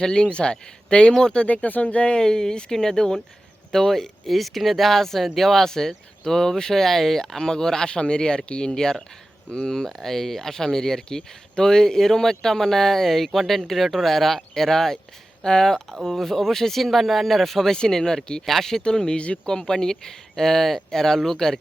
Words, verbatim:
Link চায়। তো এই মুহূর্তে দেখতেছেন যে স্ক্রিনে দেখুন, তো স্ক্রিনে দেখা আছে দেওয়া আছে। তো অবশ্যই আমাদের আসামেরই আর কি, ইন্ডিয়ার এই আসামেরই আর কি। তো এরকম একটা মানে এই কন্টেন্ট ক্রিয়েটর এরা এরা অবশ্যই চিনবেন, আপনারা সবাই চিনেন আর কি। আশিতুল মিউজিক কোম্পানির এরা লোক আর কি।